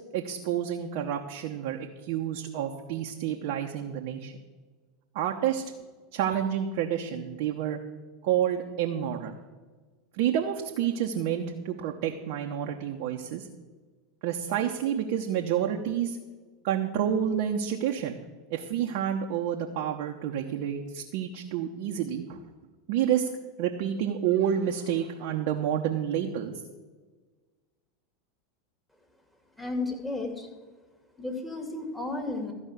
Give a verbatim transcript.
exposing corruption were accused of destabilizing the nation. Artists challenging tradition, they were called immoral. Freedom of speech is meant to protect minority voices precisely because majorities control the institution. If we hand over the power to regulate speech too easily, we risk repeating old mistake under modern labels. And yet, refusing all limits